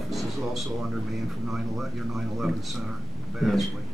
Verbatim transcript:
This is also under me and from nine eleven, your nine eleven Center, vastly.